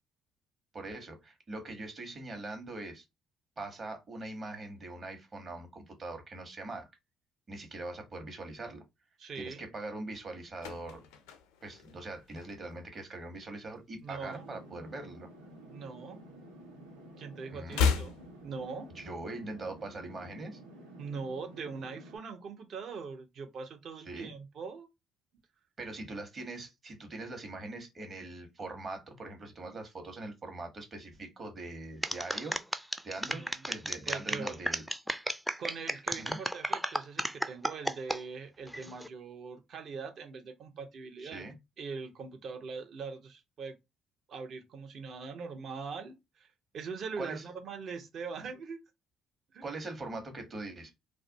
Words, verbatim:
Por eso, lo que yo estoy señalando es, pasa una imagen de un iPhone a un computador que no sea Mac, ni siquiera vas a poder visualizarla. Tienes que Sí, pagar un visualizador, pues, o sea, tienes literalmente que descargar un visualizador y pagar no, para poder verlo, ¿no? no. ¿Quién te dijo a ti Mm, eso? No, Yo he intentado pasar imágenes, no, de un iPhone a un computador. Yo paso todo el sí, tiempo. pero si tú las tienes, si tú tienes las imágenes en el formato, por ejemplo, si tomas las fotos en el formato específico de diario, de Android, pues de, Mm, de Pues Android no, yo, de... con el que viene Ujú, por defecto, ese es el que tengo, el de, el de mayor calidad en vez de compatibilidad. sí. Y el computador la- las puede abrir como si nada normal. Es un ¿Cuál celular es, normal, Esteban. cuál es el formato que tú dices?